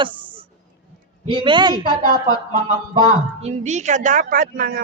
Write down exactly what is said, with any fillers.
Amen. Hindi ka dapat mangamba. Hindi ka dapat mangamba.